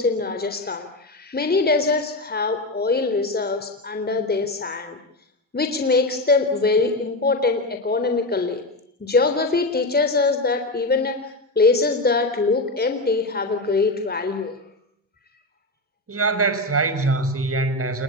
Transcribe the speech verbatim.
in Rajasthan. Many deserts have oil reserves under their sand, which makes them very important economically. Geography teaches us that even uh, places that look empty have a great value. Yeah, that's right, Jhansi. And desert